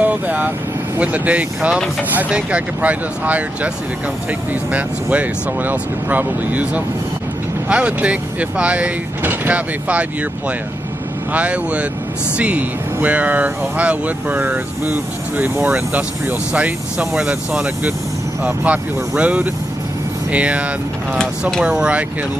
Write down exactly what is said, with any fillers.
So that when the day comes, I think I could probably just hire Jesse to come take these mats away. Someone else could probably use them. I would think if I have a five-year plan, I would see where Ohio Woodburner has moved to a more industrial site, somewhere that's on a good uh, popular road, and uh, somewhere where I can